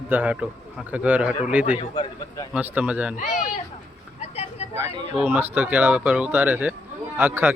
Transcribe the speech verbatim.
બધા હાટું આખા ઘર હાટું લીધી છે મસ્ત મજાની. બહુ મસ્ત કેળા વેપાર ઉતારે છે. આખા